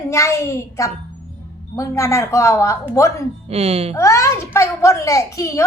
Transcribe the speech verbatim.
ใหญ่กับมึงอันนั้นก็ว่าอุบลอืมเอ้ยไปอุบลแหละขี่